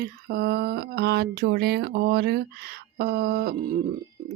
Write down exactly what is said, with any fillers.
हाथ जोड़ें और